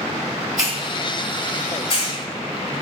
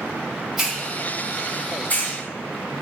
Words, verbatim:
(no speech)